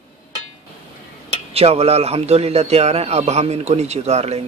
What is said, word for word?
चावल अल्हम्दुलिल्लाह तैयार हैं। अब हम इनको नीचे उतार लेंगे।